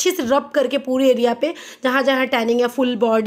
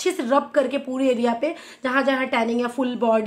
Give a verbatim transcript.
अच्छे से रब करके पूरे एरिया पे जहाँ जहाँ टैनिंग है, फुल बॉडी